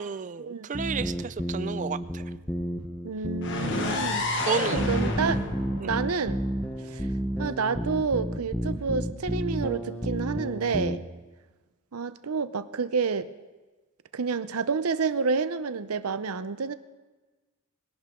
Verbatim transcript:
플레이리스트에서 듣는 것 같아. 음, 너는? 그럼 따, 응. 나는 아, 나도 그 유튜브 스트리밍으로 듣기는 하는데 아, 또 막 그게 그냥 자동 재생으로 해놓으면 내 마음에 안 드는